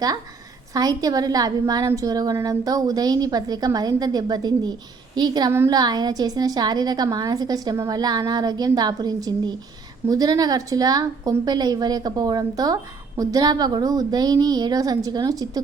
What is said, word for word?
సాహిత్యపరుల అభిమానం చూరగొనడంతో ఉదయిని పత్రిక మరింత దెబ్బతింది. ఈ క్రమంలో ఆయన చేసిన శారీరక మానసిక శ్రమ వల్ల అనారోగ్యం దాపురించింది. ముద్రణ ఖర్చుల కొంపెల ఇవ్వలేకపోవడంతో ముద్రాపకుడు ఉదయిని ఏడో సంచికను చిత్తు